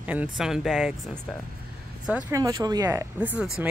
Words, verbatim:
and some in bags and stuff. So that's pretty much where we at. This is a tomato